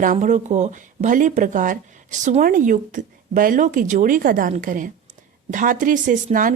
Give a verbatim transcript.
ब्राह्मणों को भली प्रकार सुवर्ण युक्त बैलों की जोड़ी का दान करें। धात्री से स्नान